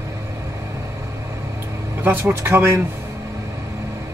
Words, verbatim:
But that's what's coming.